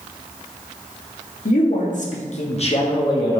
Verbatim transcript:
You weren't speaking generally at